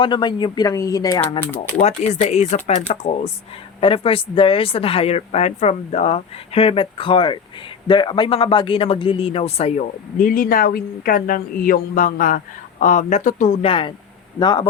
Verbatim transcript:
ano man yung pinanghihinayangan mo. What is the Ace of Pentacles? And of course, there's an Hierophant from the Hermit card. There, may mga bagay na maglilinaw sa'yo. Lilinawin ka ng iyong mga um, natutunan, no?